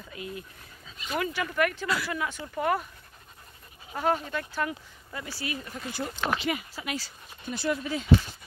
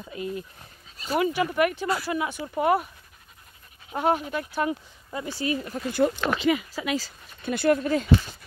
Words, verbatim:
Uh, don't jump about too much on that sore paw. Uh-huh, your big tongue. Let me see if I can show. Oh, come here, sit nice. Can I show everybody?